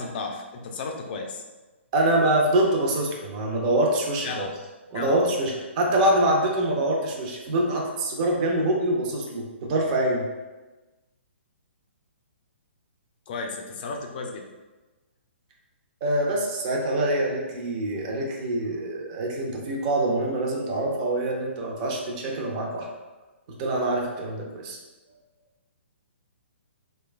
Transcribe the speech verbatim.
الضعف، أنت اتصرّفت كويس. أنا ما فضلت باصص له، ما ما دوّرتش وشّي جدع، خالص، ما جدع. دوّرتش وشّي، حتى بعد ما عدّيتهم ما دوّرتش وشّي، فضلت حاطط السيجارة بجنب بُقّي وباصص له بطرف عيني. كويس، أنت اتصرّفت كويس جدًا. آآ بس ساعتها بقى هي قالت لي قالت لي قالت لي: "أنت في قاعدة مهمة لازم تعرفها وهي إن أنت ما ينفعش تتشاكل ومعاك واحدة." قُلت لها: "أنا عارف الكلام ده كويس."